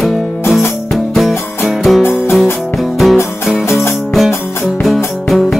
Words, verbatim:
(no speech)